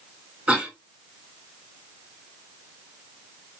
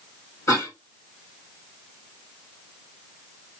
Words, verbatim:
(no speech)